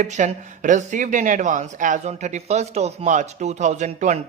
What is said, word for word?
Received in advance as on thirty-first of March two thousand twenty.